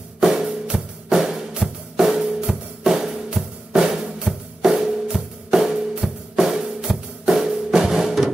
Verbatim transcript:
(no speech)